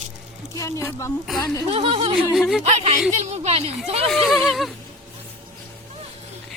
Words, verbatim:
त्यहाँनिर मुखबानी खाइन्जेल मुखबानी हुन्छ